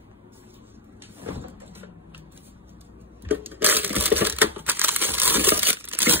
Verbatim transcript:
(no speech)